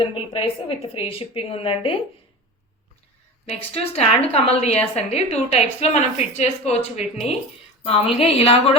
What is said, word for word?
Reasonable price with free shipping ఉందండి. Next stand Kamal diyas అండి. Two టైప్స్లో మనం ఫిట్ చేసుకోవచ్చు వీటిని. మామూలుగా ఇలా కూడా